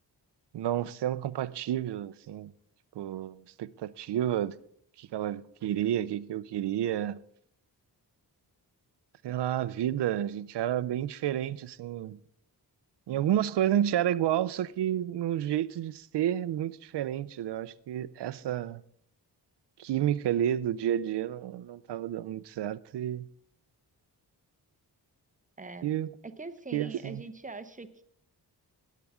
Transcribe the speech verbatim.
não sendo compatível, assim, tipo, expectativa do que que ela queria, o que que eu queria, sei lá, a vida, a gente era bem diferente, assim. Em algumas coisas a gente era igual, só que no jeito de ser muito diferente, né? Eu acho que essa química ali do dia a dia não, não tava dando muito certo e, É, e, é que e assim, a assim, gente acha que